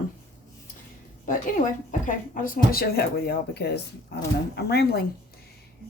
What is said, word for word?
But anyway, okay, I just want to share that with y'all because, I don't know, I'm rambling.